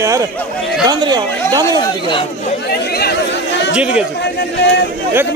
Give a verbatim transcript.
यार दंद रहा दंद जीत गए एक